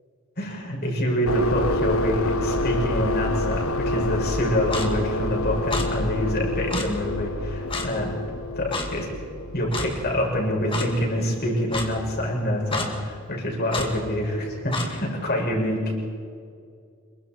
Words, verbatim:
If you read the book, you'll be speaking in Natsat, which is the pseudo-language from the book, and, and they use it a bit in the movie. Uh, that is, you'll pick that up and you'll be thinking and speaking in Natsat in no time, which is why I give you quite unique.